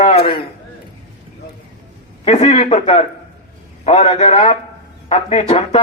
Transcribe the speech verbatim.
किसी भी प्रकार, और अगर आप अपनी क्षमता